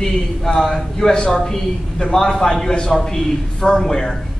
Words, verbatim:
The uh, U S R P, the modified U S R P firmware